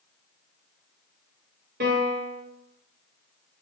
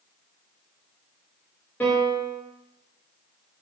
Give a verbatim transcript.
(no speech)